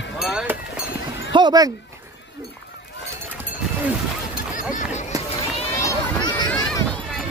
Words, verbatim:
Hold it back.